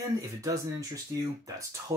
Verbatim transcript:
And if it doesn't interest you, that's totally